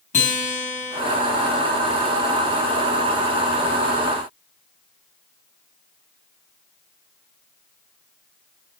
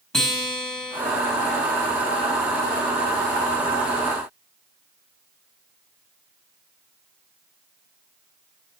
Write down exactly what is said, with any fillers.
(no speech)